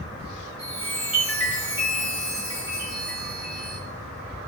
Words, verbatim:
(no speech)